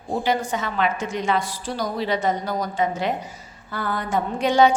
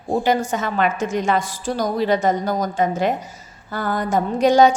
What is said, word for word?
ಊಟನೂ ಸಹ ಮಾಡ್ತಿರಲಿಲ್ಲ, ಅಷ್ಟು ನೋವು ಇರೋದು ಅಲ್ಲಿ ನೋವು ಅಂತಂದರೆ. ನಮಗೆಲ್ಲ